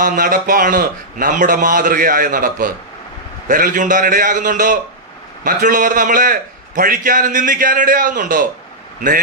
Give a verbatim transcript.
ആ നടപ്പാണ് നമ്മുടെ മാതൃകയായ നടപ്പ്. വിരൽ ചൂണ്ടാൻ ഇടയാകുന്നുണ്ടോ? മറ്റുള്ളവർ നമ്മളെ പഴിക്കാനും നിന്ദിക്കാനും ഇടയാകുന്നുണ്ടോ?